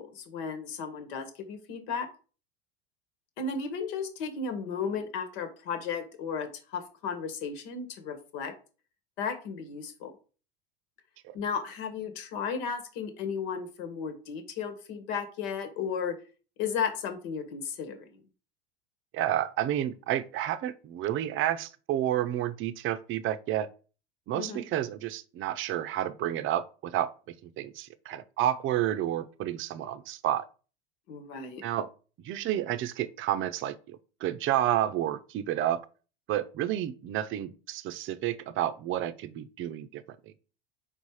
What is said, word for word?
when someone does give you feedback. And then even just taking a moment after a project or a tough conversation to reflect, that can be useful. Sure. Now, have you tried asking anyone for more detailed feedback yet, or is that something you're considering? Yeah, I mean, I haven't really asked for more detailed feedback yet, mostly because I'm just not sure how to bring it up without making things you know, kind of awkward or putting someone on the spot. Right. Now, usually I just get comments like, you know, good job or keep it up, but really nothing specific about what I could be doing differently.